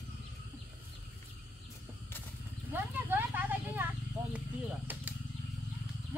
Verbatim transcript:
Gớm nha, gớm tạo tay chứ hả? Con kia à?